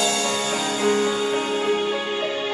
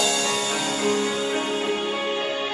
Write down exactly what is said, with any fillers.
(no speech)